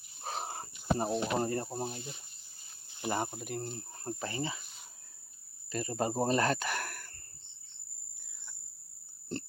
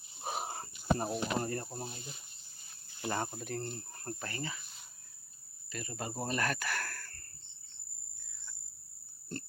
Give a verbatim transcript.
Nauuhaw na din ako mga idol. Kailangan ko na din magpahinga. Pero bago ang lahat,